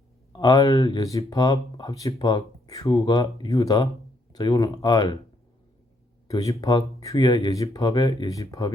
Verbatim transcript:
R 여집합 합집합 Q가 U다. 자, 이거는 R 교집합 Q의 여집합의 여집합이